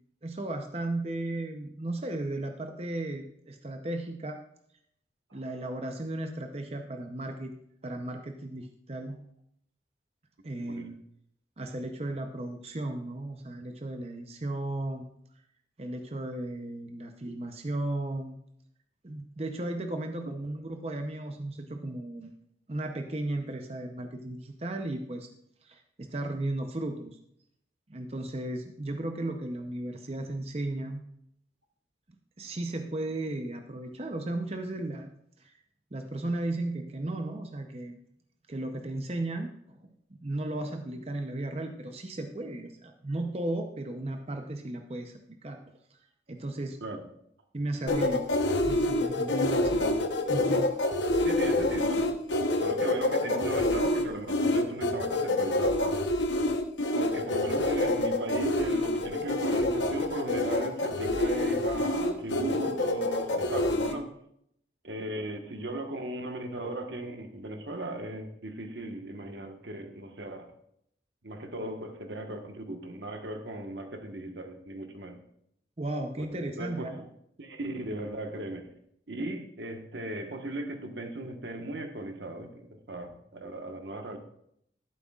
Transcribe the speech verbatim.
Eso bastante, no sé, desde la parte estratégica, la elaboración de una estrategia para market, para marketing digital, eh, hasta el hecho de la producción, ¿no? O sea, el hecho de la edición, el hecho de la filmación. De hecho, ahí te comento, con un grupo de amigos hemos hecho como una pequeña empresa de marketing digital y pues está rindiendo frutos. Entonces, yo creo que lo que la universidad enseña sí se puede aprovechar. O sea, muchas veces la- las personas dicen que, que no, ¿no? O sea, que, que lo que te enseñan no lo vas a aplicar en la vida real, pero sí se puede. O sea, no todo, pero una parte sí la puedes aplicar. Entonces, Claro. sí me ha servido. Sí, sí, me ha servido. Ujú. Sí, tiene sentido. A lo que, a lo que te gusta bastante, porque a lo mejor tú tú me estabas comentando, porque por lo menos en mi país, en lo que tiene que ver con la educación, por lo general se aplica es a tributos, descargos, ¿no? Eh, si yo hablo con un administrador aquí en Venezuela, es difícil imaginar que no sea, más que todo, pues que tenga que ver con tributos, nada que ver con marketing digital, ni mucho menos. Wow, qué Pues, entonces, interesante, pues, ¿ah? sí, de verdad, créeme. Y este, es posible que tu pensum esté muy actualizado, ¿viste? O sea, a, la- a las nuevas realidades.